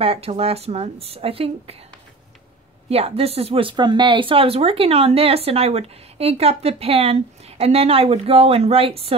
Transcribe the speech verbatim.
back to last month's. I think, yeah, this is, was from May. So I was working on this, and I would ink up the pen, and then I would go and write some